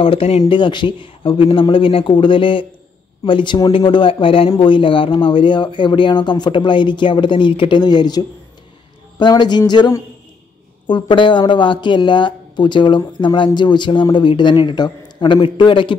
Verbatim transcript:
അവിടെ തന്നെ ഉണ്ട് കക്ഷി. അപ്പോൾ പിന്നെ നമ്മൾ പിന്നെ കൂടുതൽ വലിച്ചുകൊണ്ട് ഇങ്ങോട്ട് വരാനും പോയില്ല. കാരണം അവർ എവിടെയാണോ കംഫർട്ടബിൾ ആയിരിക്കുക അവിടെ തന്നെ ഇരിക്കട്ടെ എന്ന് വിചാരിച്ചു. അപ്പോൾ നമ്മുടെ ജിഞ്ചറും ഉൾപ്പെടെ നമ്മുടെ ബാക്കി എല്ലാ പൂച്ചകളും നമ്മുടെ അഞ്ച് പൂച്ചകളും നമ്മുടെ വീട്ടിൽ തന്നെ ഉണ്ട് കേട്ടോ. നമ്മുടെ മിട്ടു ഇടയ്ക്ക്